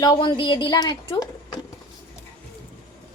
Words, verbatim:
লবণ দিয়ে দিলাম একটু।